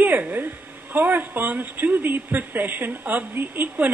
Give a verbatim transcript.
years corresponds to the precession of the equinox.